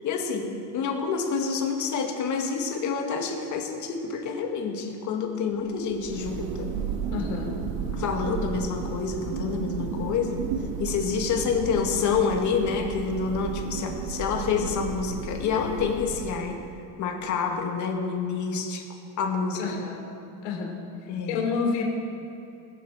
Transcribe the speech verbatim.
E assim, em algumas coisas eu sou muito cética, mas isso eu até achei que faz sentido, porque realmente, quando tem muita gente junta, uhum. falando a mesma coisa, cantando a mesma coisa, e se existe essa intenção ali, né, querendo ou não, tipo, se, a, se ela fez essa música e ela tem esse ar macabro, né, místico, a música. Uhum. Uhum. É. Eu não ouvi